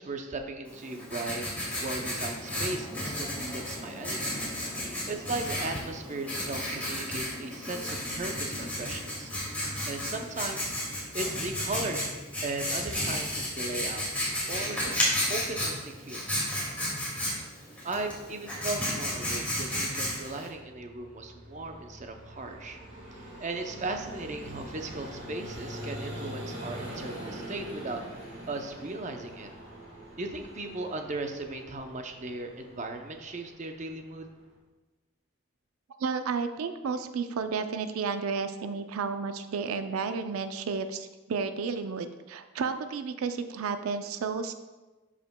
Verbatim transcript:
We're stepping into a bright, well-designed space that instantly lifts my energy. It's like the atmosphere itself communicates a sense of purpose and freshness. And sometimes it's the colors, and other times it's the layout, or just open listing feeling. I've even felt motivated because the lighting in a room was warm instead of harsh. And it's fascinating how physical spaces can influence our internal state without us realizing it. Do you think people underestimate how much their environment shapes their daily mood? Well, I think most people definitely underestimate how much their environment shapes their daily mood, probably because it happens so